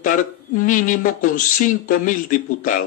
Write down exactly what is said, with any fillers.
mínimo con cinco mil diputados.